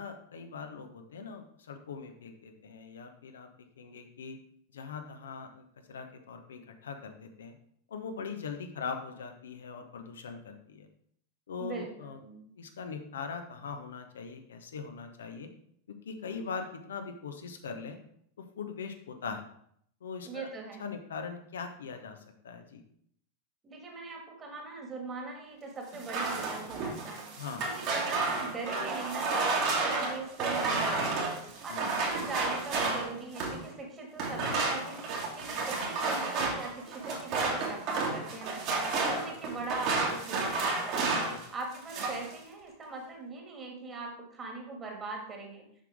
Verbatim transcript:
हाँ, कई बार लोग होते हैं ना, सड़कों में फेंक देते हैं या फिर आप देखेंगे कि जहाँ-तहाँ कचरा के तौर पे इकट्ठा कर देते हैं और वो बड़ी जल्दी खराब हो जाती है और प्रदूषण करती है। तो अ, बिल्कुल। इसका निपटारा कहाँ होना चाहिए, कैसे होना चाहिए? क्योंकि कई बार कितना भी कोशिश कर लें, तो फूड वेस्ट होता है। तो इसका ये तो है। अच्छा निपटारण क्या किया जा सकता है? जी। देखिए, मैंने आपको कहा ना जुर्माना ही एक सबसे बड़ा विकल्प हो सकता है। हाँ, देखिए सरकार सिर्फ डरेगी नहीं ना, इसलिए ये स्कूल कॉलेज और देखिए ना जागरूकता भी ज़रूरी है क्योंकि शिक्षित तो सभी हैं, लेकिन शिक्षित लोग भी अशिक्षितों की भी पहचान करते हैं ना, तो देखिए बड़ा असर हो सकता है। आपके पास पैसे हैं इसका मतलब ये नहीं है कि आप खाने को बर्बाद करेंगे।